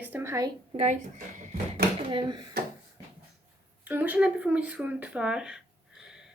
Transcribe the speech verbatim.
Jestem, hi guys. Um, muszę najpierw umyć swoją twarz.